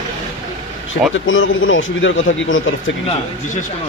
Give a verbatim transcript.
সেটাতে কোনো রকম কোনো অসুবিধার কথা কি কোনো তরফ থেকে না বিশেষ কোনো